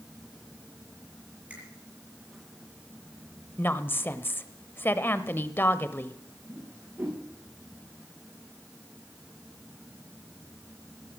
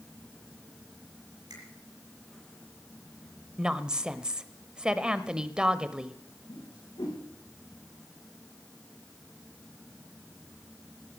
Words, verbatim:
Nonsense, said Anthony doggedly.